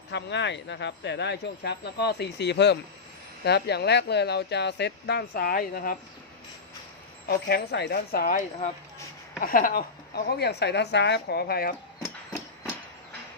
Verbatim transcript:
ทำง่ายนะครับแต่ได้ช่วงชักแล้วก็ ซี ซี เพิ่มนะครับอย่างแรกเลยเราจะเซตด้านซ้ายนะครับเอาแข้งใส่ด้านซ้ายนะครับเอาเอาเขาอย่างใส่ด้านซ้ายขออภัยครับ